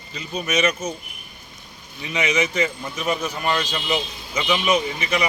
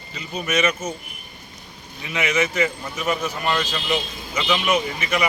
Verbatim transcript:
పిలుపు మేరకు నిన్న ఏదైతే మంత్రివర్గ సమావేశంలో గతంలో ఎన్నికల